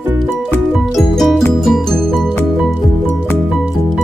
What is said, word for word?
(no speech)